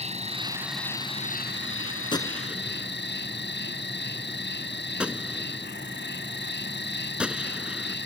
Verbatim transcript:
(no speech)